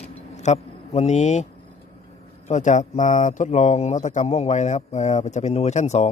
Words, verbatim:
ครับวันนี้ก็จะมาทดลองนวัตกรรมว่องไวนะครับเอ่อจะเป็นเวอร์ชันสอง